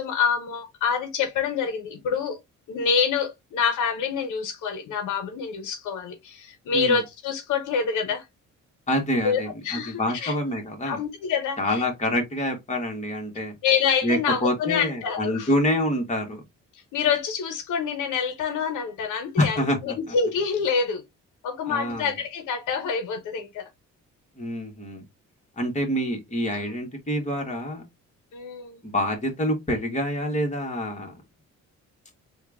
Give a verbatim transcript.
ఆహ్, మొ అది చెప్పడం జరిగింది. ఇప్పుడు నేను నా ఫ్యామిలీని నేను జూసుకోవాలి. నా బాబుని నేను జూసుకోవాలి. హ్మ్. మీరొచ్చి చూసుకోవట్లేదు గదా! అదే. అదే. అది వాస్తవమే గదా! అంతే గదా! చాలా కరెక్ట్‌గా చెప్పారండి. అంటే నేనైతే లేకపోతే నవ్వుతూనే అంటాను. అంటూనే ఉంటారు. మీరొచ్చి చూసుకోండి నేనెళ్తాను అని అంటాను. అంతే అంతకు మించి ఇంకేం లేదు. ఒక మాటతో ఆ! అక్కడికి కట్ ఆఫ్ అయిపోతదింకా. హుహు. అంటే మీ ఈ ఐడెంటిటీ ద్వారా హ్మ్. బాధ్యతలు పెరిగాయా? లేదా